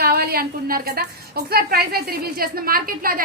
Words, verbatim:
కావాలి అనుకుంటున్నారు కదా, ఒకసారి ప్రైస్ అయితే రివీల్ చేస్తున్నాం. మార్కెట్ లో